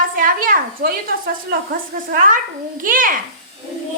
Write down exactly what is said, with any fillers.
પાસે આવ્યા જોયું તો સસલો ઘસઘસાટ ઊંઘે